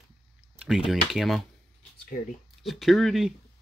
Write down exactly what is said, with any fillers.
What are you doing, your camo? Security. Security.